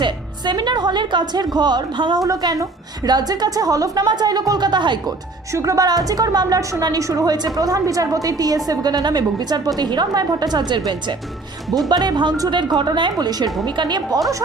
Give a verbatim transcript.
Seminar হলের কাছের ঘর ভাঙা হলো কেন? রাজ্যের কাছে হলফনামা চাইল কলকাতা হাইকোর্ট। শুক্রবার আর্জিকর মামলার শুনানি শুরু হয়েছে প্রধান বিচারপতি টি এস শিবগণানম এবং বিচারপতি হিরণময় ভট্টাচার্যের বেঞ্চে। বুধবারের ভাঙচুরের ঘটনায় পুলিশের ভূমিকা নিয়ে বড়